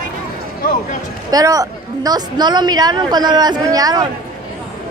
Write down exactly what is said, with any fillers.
Pero no, no lo miraron cuando lo rasguñaron.